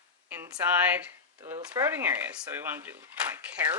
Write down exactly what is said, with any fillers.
inside the little sprouting areas. So we want to do my carrot.